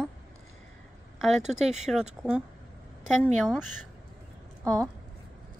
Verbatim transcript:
Ale tutaj w środku ten miąższ, o,